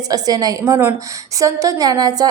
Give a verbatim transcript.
असे नाही. म्हणून संत ज्ञानाचा